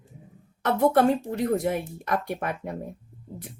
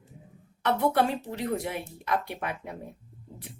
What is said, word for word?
अब वो कमी पूरी हो जाएगी आपके पार्टनर में।